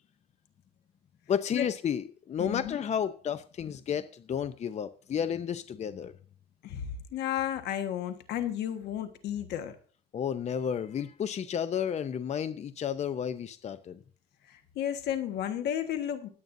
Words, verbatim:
But seriously, no matter how tough things get, don't give up. We are in this together. Nah, I won't, and you won't either. Oh, never. We'll push each other and remind each other why we started. Yes, then one day we'll look